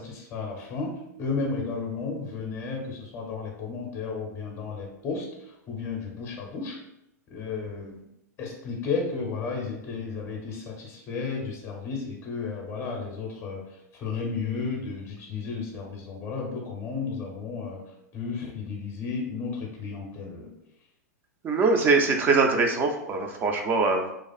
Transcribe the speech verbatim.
satisfaire à la fin. Eux-mêmes également venaient, que ce soit dans les commentaires ou bien dans les posts ou bien du bouche à bouche, euh, expliquaient que voilà, ils, étaient, ils avaient été satisfaits du service et que euh, voilà, les autres euh, feraient mieux d'utiliser le service. Donc voilà un peu comment nous avons euh, pu fidéliser notre clientèle. Non, c'est c'est très intéressant, euh, franchement. euh,